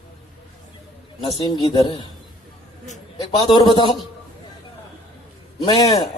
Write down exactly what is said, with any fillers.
नसीम की इधर है। एक बात और बताओ, मैं